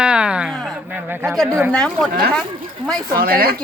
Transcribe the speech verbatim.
อ่านั่นแหละครับเราจะดื่มน้ำหมดนะคะไม่สนใจ